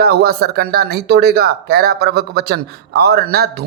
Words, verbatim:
हुआ सरकंडा नहीं तोड़ेगा, कह रहा प्रभु का वचन, और न